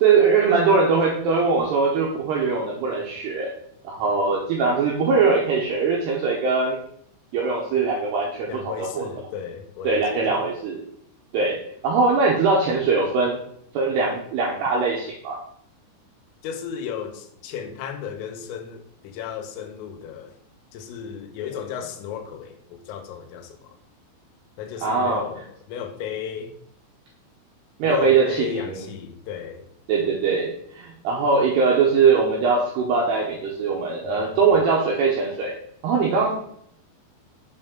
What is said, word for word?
对，因为蛮多人都会都会问我说，就不会游泳能不能学？然后基本上就是不会游泳也可以学，因为潜水跟游泳是两个完全不同的活动，对对，两个两回事。对，然后那你知道潜水有分分两两大类型吗？就是有浅滩的跟深比较深入的，就是有一种叫 snorkeling， 我不知道中文叫什么，那就是没有、啊、没有背没有背着气氧气，对对对对。然后一个就是我们叫 scuba diving， 就是我们呃中文叫水肺潜水。然后你刚